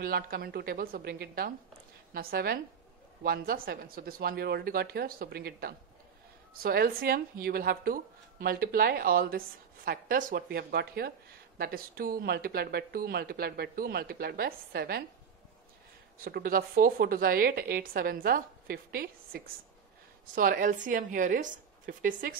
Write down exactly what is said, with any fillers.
will not come in two tables, so bring it down. Now seven, ones are seven. So this one we already got here, so bring it down. So L C M, you will have to multiply all these factors what we have got here. That is two multiplied by two multiplied by two multiplied by seven. So two to the four, four to the eight, eight sevens are fifty-six. So our L C M here is fifty-six.